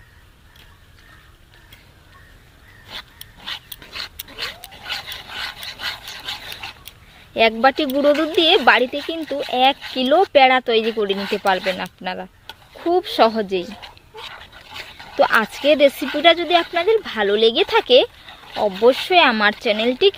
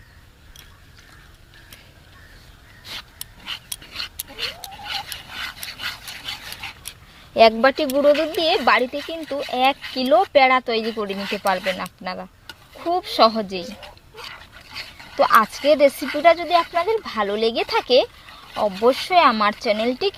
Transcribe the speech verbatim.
এক বাটি গুঁড়ো দুধ দিয়ে বাড়িতে কিন্তু এক কিলো পেড়া তৈরি করে নিতে পারবেন আপনারা খুব সহজেই। তো আজকের রেসিপিটা যদি আপনাদের ভালো লেগে থাকে অবশ্যই আমার চ্যানেলটি